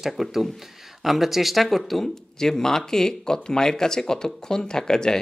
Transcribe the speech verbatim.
চেষ্টা করতুম আমরা চেষ্টা করতুম যে মাকে কত মায়ের কাছে কতক্ষণ থাকা যায়।